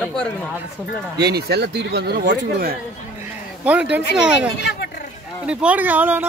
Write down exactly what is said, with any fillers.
நீ செல்ல தூக்கிட்டு வந்தா உடச்சு விடுவேன். டென்ஷன் ஆகாத, நீ போடுங்க அவ்வளோ.